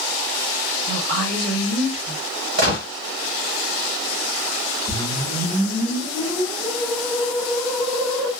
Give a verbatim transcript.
Your eyes are neutral.